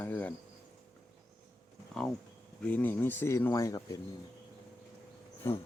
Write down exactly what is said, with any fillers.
เดือนเอาวีนี่มีสี่หน่วยกับเป็น